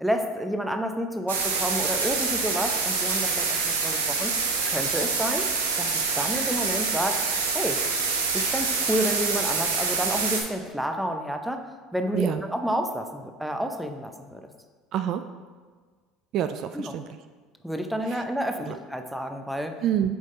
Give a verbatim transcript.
lässt jemand anders nie zu Wort bekommen oder irgendwie sowas und wir haben da vielleicht auch mal gesprochen, könnte es sein, dass es dann in dem Moment sagt, hey, ich fände es cool, wenn du jemand anders, also dann auch ein bisschen klarer und härter, wenn du die Ja. anderen auch mal auslassen, äh, ausreden lassen würdest. Aha. Ja, das ist auch Genau. verständlich. Würde ich dann in der, in der Ja. Öffentlichkeit sagen, weil Mhm.